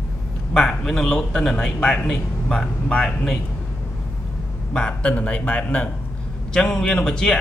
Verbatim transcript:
bạn với năng lốt tên là này bạn này bạn bạn này bạn tên là này bạn nè chẳng viên là bà chia